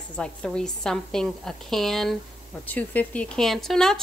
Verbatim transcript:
This is like three something a can or two fifty a can, so not